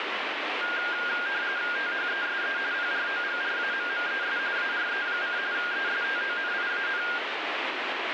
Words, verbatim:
(no speech)